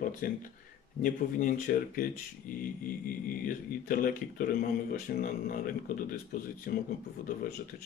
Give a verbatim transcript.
pacjent nie powinien cierpieć i, i, i, i te leki, które mamy właśnie na, na rynku do dyspozycji, mogą powodować, że te